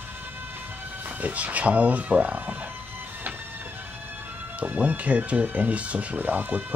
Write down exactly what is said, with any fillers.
It's Charles Brown, the one character any socially awkward